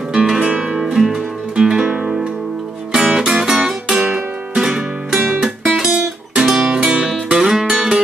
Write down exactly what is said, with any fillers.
(no speech)